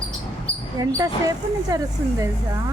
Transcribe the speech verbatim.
ఎంతసేపు నుంచి అరుస్తుంది తెలుసా?